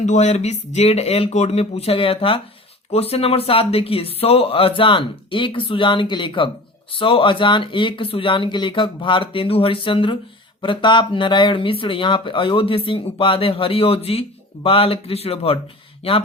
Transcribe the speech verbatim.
दो हज़ार बीस जेड एल कोड में पूछा गया था। क्वेश्चन नंबर सात देखिए, सौ अजान एक सुजान के लेखक, सौ अजान एक सुजान के लेखक भारतेंदु हरिश्चंद्र, प्रताप नारायण मिश्र, यहाँ पे अयोध्या सिंह उपाध्याय, हरिओ जी, बालकृष्ण भट्ट। यहाँ